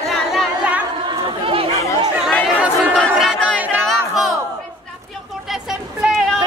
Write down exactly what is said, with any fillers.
La, la, la. Tenemos un contrato de trabajo. Prestación por desempleo.